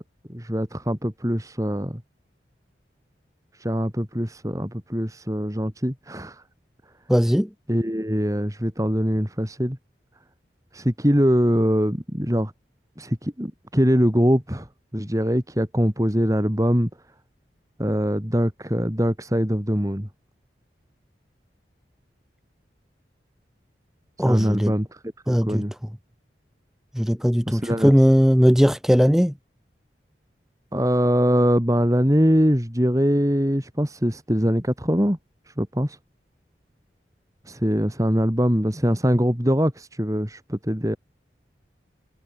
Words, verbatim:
je vais être un peu plus, euh, je dirais un peu plus, euh, un peu plus euh, gentil. Vas-y. Et euh, je vais t'en donner une facile. C'est qui le, genre, c'est qui, quel est le groupe, je dirais, qui a composé l'album euh, Dark, euh, Dark Side of the Moon? C'est Oh, un je l'ai album très très pas du connu. tout. Je l'ai pas du tout. C'est Tu peux la- me, me dire quelle année? Euh, ben, l'année, je dirais, je pense que c'était les années quatre-vingts, je pense. C'est c'est un album, ben, c'est un, c'est un groupe de rock, si tu veux, je peux t'aider.